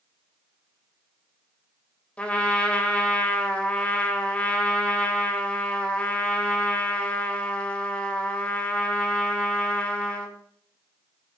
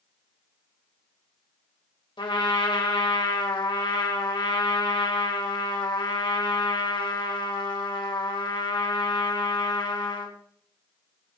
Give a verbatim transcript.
(no speech)